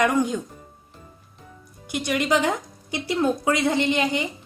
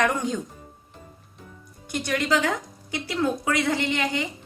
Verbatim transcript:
काढून घेऊ. खिचडी बघा किती मोकळी झालेली आहे.